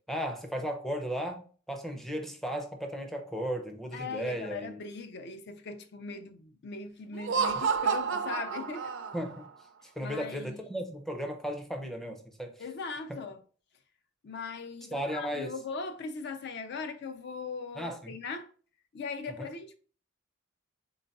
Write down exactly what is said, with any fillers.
Ah, você faz o acordo lá, passa um dia, desfaz completamente o acordo, e muda de É, e a ideia. galera E... briga, e você fica, tipo, meio, do- meio que meio, meio dos cantos, sabe? Fica no meio da treta, então, Mas, nossa, o programa Casa de Família mesmo, assim, sai. exato. Mas, Essa área é Otávio, eu mais. vou precisar sair agora, que eu Ah, vou sim. treinar. E aí depois a Aham. gente